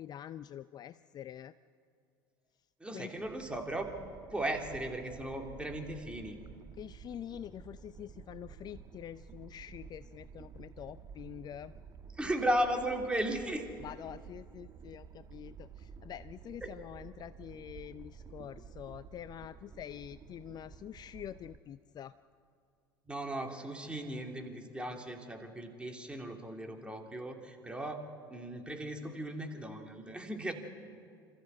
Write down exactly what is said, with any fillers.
d'angelo, può essere? Lo sai Quei, che non lo so, però può essere perché sono veramente fini. quei filini che forse sì, si fanno fritti nel sushi, che si mettono come topping. Brava, sono quelli. Vado, sì, sì, sì, ho capito. Vabbè, visto che siamo entrati in discorso, tema, tu sei team sushi o team pizza? No, no, sushi niente, mi dispiace, cioè proprio il pesce non lo tollero proprio, però mm, preferisco più il McDonald's. che